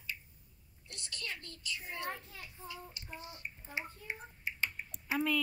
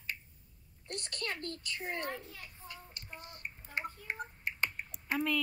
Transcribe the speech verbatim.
This can't be true. I can't go, go, go here? I mean...